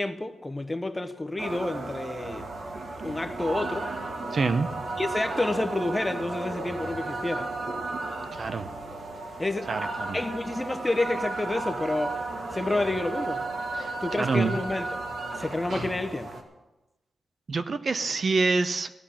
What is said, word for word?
tiempo, como el tiempo transcurrido entre un acto u otro, sí, y ese acto no se produjera, entonces ese tiempo nunca existiera. Claro. Es, claro, claro. Hay muchísimas teorías exactas de eso, pero siempre me digo lo mismo. ¿Tú crees claro. que en algún momento se crea una máquina del tiempo? Yo creo que sí es